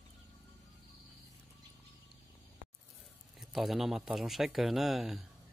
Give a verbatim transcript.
tỏ cho nó mà tỏ trong sách cờ nữa.